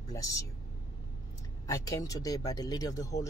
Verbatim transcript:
bless you. I came today by the leading of the Holy